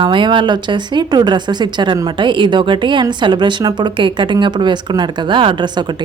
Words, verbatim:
మామయ్య వాళ్ళు వచ్చేసి టూ డ్రెస్సెస్ ఇచ్చారనమాట. ఇదొకటి అండ్ సెలబ్రేషన్ అప్పుడు కేక్ కటింగ్ అప్పుడు వేసుకున్నాడు కదా ఆ డ్రెస్ ఒకటి.